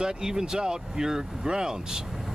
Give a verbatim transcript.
That evens out your grounds.